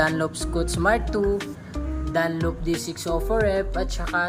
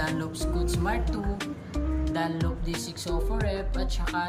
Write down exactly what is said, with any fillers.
Dunlop Scoot Smart two, Dunlop D six O four F, at saka